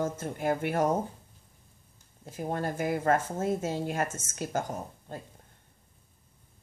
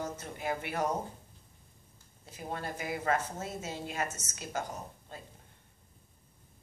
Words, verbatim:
Go through every hole. If you want it very roughly, then you have to skip a hole. Like